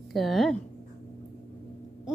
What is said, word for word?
Good.